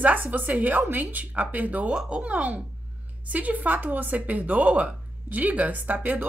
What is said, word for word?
se você realmente a perdoa ou não. Se de fato você perdoa, diga, está perdoado.